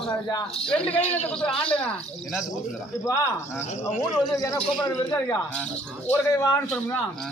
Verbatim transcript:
ரெண்டு கை குத்து ஆண்டுங்க இப்போ மூணு வந்து என்ன கோபுரம் இருக்கா ஒரு கை வான்னு சொன்னோம்னா